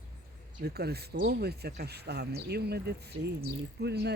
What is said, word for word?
Використовуються каштани і в медицині, і в кулінарії.